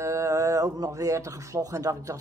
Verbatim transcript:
Uh, ook nog weer te gevloggen en dat ik dacht,